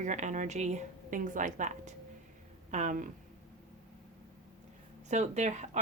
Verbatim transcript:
your energy, things like that. Um, so there